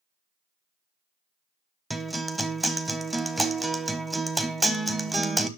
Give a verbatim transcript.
(no speech)